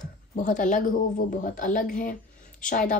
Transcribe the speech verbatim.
बहुत अलग हो, वो बहुत अलग हैं। शायद आप